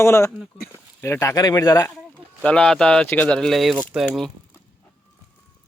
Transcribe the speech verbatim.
टाका रे मीठ जरा. चला आता चिकन झालेलं आहे बघतोय आम्ही.